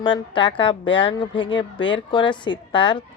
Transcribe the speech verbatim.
পরিমাণ টাকা ব্যাংক ভেঙে বের করেছি তার